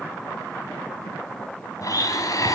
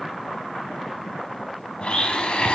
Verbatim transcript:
(no speech)